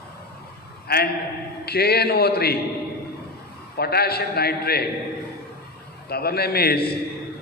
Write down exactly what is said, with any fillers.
and K N O three, potassium nitrate. The other name is